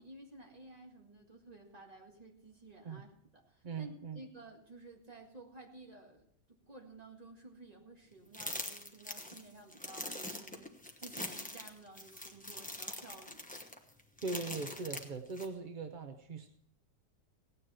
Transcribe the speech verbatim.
因为现在 A I 什么的都特别发达，尤其是机器人啊什么的。那你这个就是在做快递的过程当中，是不是也会使用到就是现在市面上比较机器人加入到这个工作比较效率？对对对，是的，是的，这都是一个大的趋势。